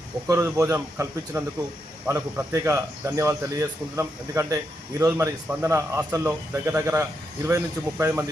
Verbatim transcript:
ఒక్కరోజు భోజనం కల్పించినందుకు వాళ్ళకు ప్రత్యేక ధన్యవాదాలు తెలియజేసుకుంటున్నాం. ఎందుకంటే ఈరోజు మరి స్పందన హాస్టల్లో దగ్గర దగ్గర ఇరవై నుంచి ముప్పై మంది